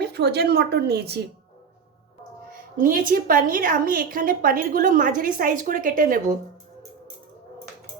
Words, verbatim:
আমি ফ্রোজেন মটর নিয়েছি নিয়েছি পনির। আমি এখানে পনিরগুলো মাঝারি সাইজ করে কেটে নেব।